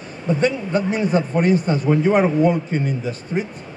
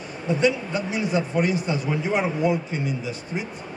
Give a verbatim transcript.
But then that means that, for instance, when you are walking in the street,